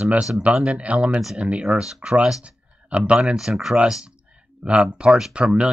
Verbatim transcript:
the most abundant elements in the Earth's crust. Abundance in crust, uh, parts per million.